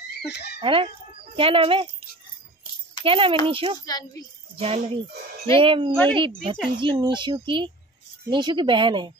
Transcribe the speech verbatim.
है ना? क्या नाम है? क्या नाम है निशु? जानवी। जानवी। ये मेरी भतीजी निशु की निशु की बहन है।